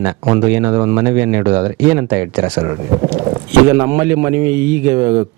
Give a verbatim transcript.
ಒಂದು ಏನಾದರೂ ಒಂದು ಮನವಿಯನ್ನು ನೀಡೋದಾದ್ರೆ ಏನಂತ ಹೇಳ್ತೀರಾ ಸರ್ ಅವ್ರಿಗೆ? ಈಗ ನಮ್ಮಲ್ಲಿ ಮನವಿ ಈಗ